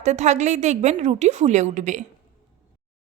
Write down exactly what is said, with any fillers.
থাকলেই দেখবেন রুটি ফুলে উঠবে।